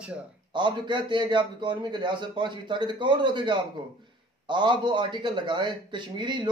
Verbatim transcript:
अच्छा, आप जो कहते हैं कि आप इकोनॉमी के लिहाज से पांचवी ताकत, कौन रोकेगा आपको? आप वो आर्टिकल लगाएं, कश्मीरी